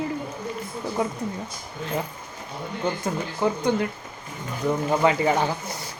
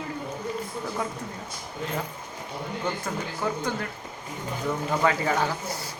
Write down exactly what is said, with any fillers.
కొరుకుతుంది కొరుకుతుంది కొరుకుతుంది దొంగ బంటి కాడ